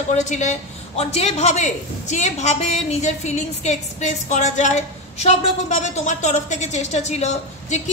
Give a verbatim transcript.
করেছিলে, যেভাবে যেভাবে নিজের ফিলিংসকে এক্সপ্রেস করা যায় সব রকমভাবে তোমার তরফ থেকে চেষ্টা ছিল যে